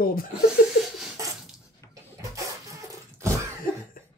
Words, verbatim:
old.